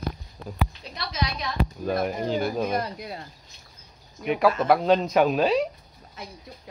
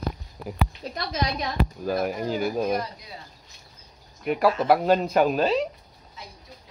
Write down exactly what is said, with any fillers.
Cái cốc kìa anh kìa. Rồi anh nhìn thấy rồi. Cái cốc của bác Ngân trồng đấy.